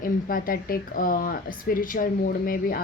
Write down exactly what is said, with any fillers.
empathetic spiritual mode में भी